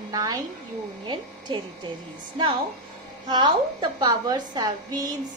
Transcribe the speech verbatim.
nine union territories. Now, how the powers have been